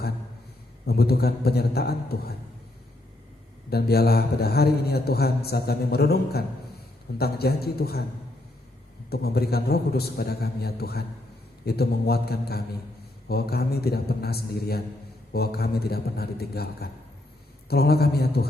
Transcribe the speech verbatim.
membutuhkan penyertaan Tuhan. Dan biarlah pada hari ini ya Tuhan, saat kami merenungkan tentang janji Tuhan untuk memberikan Roh Kudus kepada kami ya Tuhan, itu menguatkan kami bahwa kami tidak pernah sendirian, bahwa kami tidak pernah ditinggalkan. Tolonglah kami ya Tuhan.